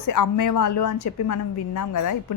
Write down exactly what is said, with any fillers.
అమ్మేవాళ్ళు అని చెప్పి మనం విన్నాం కదా. ఇప్పుడు